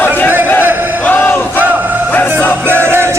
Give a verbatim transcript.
Hesap verecek.